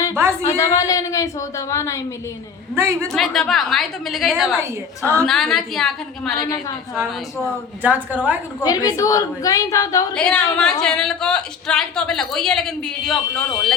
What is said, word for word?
बस ये दवा लेने गई सो दवा नहीं मिली ने नहीं भी तो नहीं दवा माई तो मिल गई दवा नाना की आंखन के मारे गए उनको जांच करवाए उनको फिर भी दूर गई था दौड़ लेकिन हमारे चैनल को स्ट्राइक तो अभी लगो ही है लेकिन वीडियो अपलोड हो